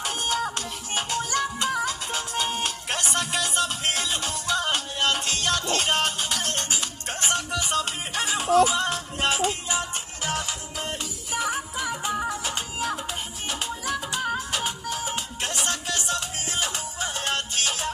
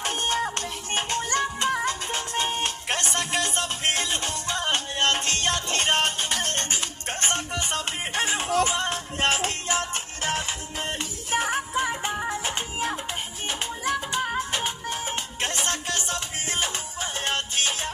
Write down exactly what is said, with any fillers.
कैसा कैसा फील हुआ आधी आधी रात में, कैसा कैसा फील हुआ आधी आधी रात में, कैसा कैसा फील हुआ आधी